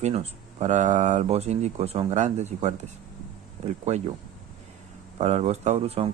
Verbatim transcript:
Finos. Para el bos índico son grandes y fuertes. El cuello. Para el bos taurus son